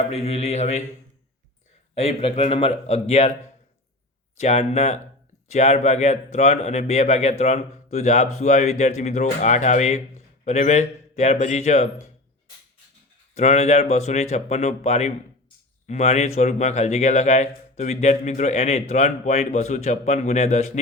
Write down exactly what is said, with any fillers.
આપણે જોઈ લઈએ હવે અહીં પ્રકરણ નંબર અગિયાર ચારના ચાર ભાગ્યા ત્રણ અને બે ભાગ્યા ત્રણ તો જવાબ શું આવે વિદ્યાર્થી મિત્રો? આઠ આવે બરાબર. ત્યાર પછી છે ત્રણ હજાર બસો ને છપ્પનનો પારિમાણિક સ્વરૂપમાં ખાલી જગ્યા લખાય તો વિદ્યાર્થી મિત્રો એને ત્રણ પોઈન્ટ બસો છપ્પન ગુણ્યા દસની